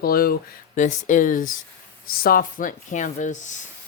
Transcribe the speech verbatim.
glue. This is soft lint canvas.